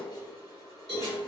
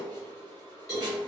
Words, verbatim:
(no speech)